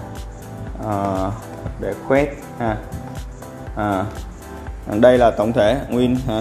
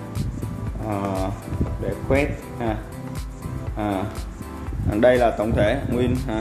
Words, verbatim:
à, để quét ha. À, đây là tổng thể nguyên ha.